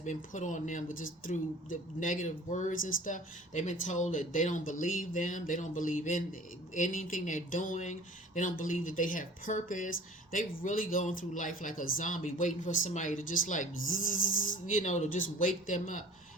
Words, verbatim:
been put on them just through the negative words and stuff. They've been told that they don't believe them. They don't believe in anything they're doing. They don't believe that they have purpose. They've really gone through life like a zombie, waiting for somebody to just like, zzz, you know, to just wake them up.